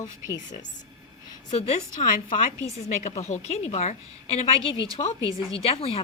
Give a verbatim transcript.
pieces. So this time, five pieces make up a whole candy bar, and if I give you twelve pieces, you definitely have